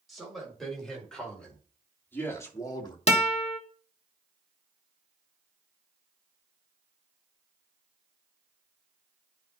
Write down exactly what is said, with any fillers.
Sell that Benningham Common. Yes, Waldron.